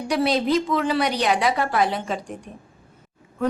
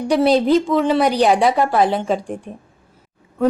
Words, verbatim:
युद्ध में भी पूर्ण मर्यादा का पालन करते थे।